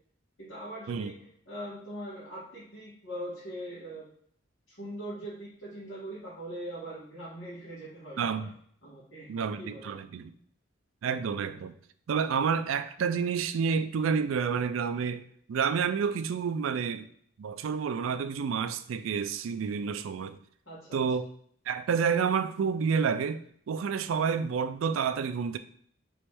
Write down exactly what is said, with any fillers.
কিন্তু আমার যদি হুম। আ তোমার আত্মিক দিক বা হচ্ছে আ সৌন্দর্যের দিকটা চিন্তা করি তাহলে আবার গ্রামেই ফিরে যেতে হবে গ্রাম, আমাকে। গ্রামের কি দিকটা বলো? অনেক একদম একদম। তবে আমার একটা জিনিস নিয়ে একটুখানি আহ, মানে গ্রামে গ্রামে আমিও কিছু মানে বছর বলবো না, হয়তো কিছু মাস থেকে এসেছি বিভিন্ন সময়। আচ্ছা, তো আচ্ছা। একটা জায়গা আমার খুব ইয়ে লাগে, ওখানে সবাই বড্ড তাড়াতাড়ি ঘুম থেকে